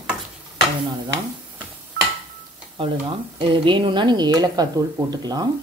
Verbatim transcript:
அதனால தான். அவ்வளோதான். இது வேணும்னா நீங்கள் ஏலக்காய் தூள் போட்டுக்கலாம்.